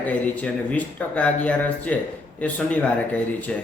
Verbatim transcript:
કરી છે અને વીસ ટકા અગિયારસ છે એ શનિવારે કરી છે.